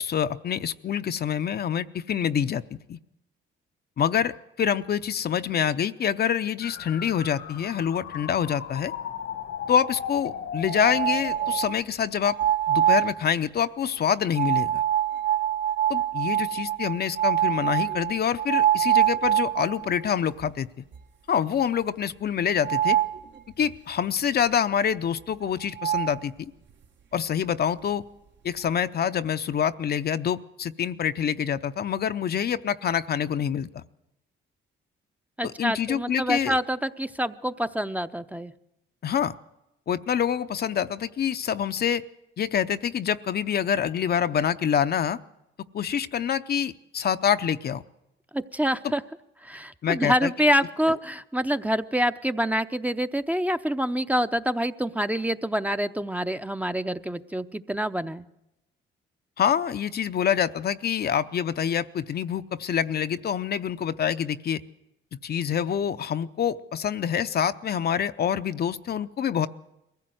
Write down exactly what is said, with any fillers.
स अपने स्कूल के समय में हमें टिफ़िन में दी जाती थी। मगर फिर हमको ये चीज़ समझ में आ गई कि अगर ये चीज़ ठंडी हो जाती है, हलवा ठंडा हो जाता है, तो आप इसको ले जाएँगे तो समय के साथ जब आप दोपहर में खाएँगे तो आपको वो स्वाद नहीं मिलेगा। तो ये जो चीज़ थी हमने इसका फिर मनाही कर दी और फिर इसी जगह पर जो आलू पराठा हम लोग खाते थे, हाँ, वो हम लोग अपने स्कूल में ले जाते थे क्योंकि हमसे ज़्यादा हमारे दोस्तों को वो चीज़ पसंद आती थी। और सही बताऊँ तो एक समय था जब मैं शुरुआत में ले गया दो से तीन पराठे लेके जाता था मगर मुझे ही अपना खाना खाने को नहीं मिलता। तो इन अच्छा, तो चीज़ों को मतलब लेके ऐसा होता था कि सबको पसंद आता था ये? हाँ, वो इतना लोगों को पसंद आता था कि सब हमसे ये कहते थे कि जब कभी भी अगर अगली बार आप बना के लाना, तो कोशिश करना कि सात आठ लेके आओ। अच्छा। तो तो मैं घर कहता कि पे ठीक आपको, है। मतलब घर पे आपके बना के दे देते थे या फिर मम्मी का होता था भाई तुम्हारे लिए तो बना रहे, तुम्हारे हमारे घर के बच्चों को कितना बनाए? हाँ, ये चीज़ बोला जाता था कि आप ये बताइए आपको इतनी भूख कब से लगने लगी? तो हमने भी उनको बताया कि देखिए, जो चीज़ है वो हमको पसंद है, साथ में हमारे और भी दोस्त हैं उनको भी बहुत